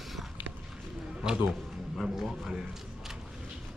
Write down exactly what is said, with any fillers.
나도 많이 먹어? 아니